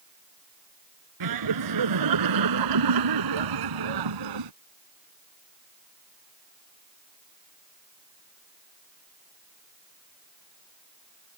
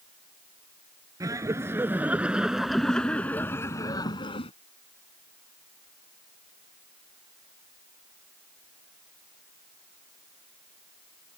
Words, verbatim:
(no speech)